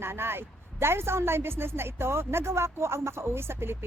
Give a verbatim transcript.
nanay. Dahil sa online business na ito, nagawa ko ang makauwi sa Pilipinas.